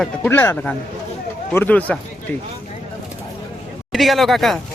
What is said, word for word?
कुठला जाता कांदा? उर्दूळचा. ठीक. किती गेलो काका?